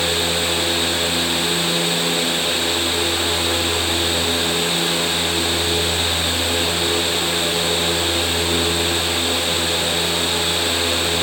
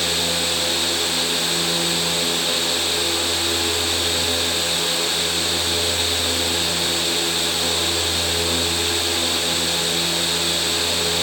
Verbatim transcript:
(no speech)